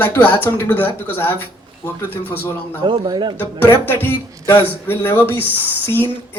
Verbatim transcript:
like to add something to that because I have worked with him for so long now. Oh, the prep that he does will never be seen